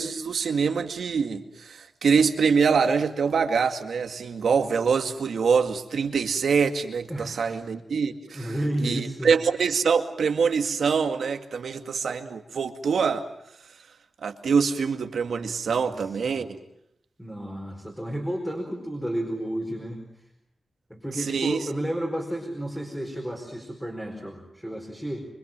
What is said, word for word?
do cinema de querer espremer a laranja até o bagaço, né? Assim, igual Velozes e Furiosos trinta e sete, né? Que tá saindo aí. E Isso. Premonição, Premonição, né? Que também já tá saindo. Voltou a, a ter os filmes do Premonição também. Nossa, estão revoltando com tudo ali do Woody, né? É porque, Sim, tipo, eu me lembro bastante, não sei se você chegou a assistir Supernatural. Chegou a assistir?